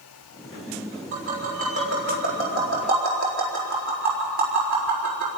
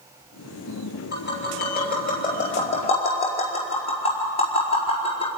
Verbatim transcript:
(no speech)